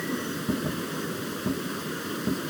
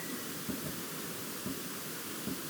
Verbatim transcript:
(no speech)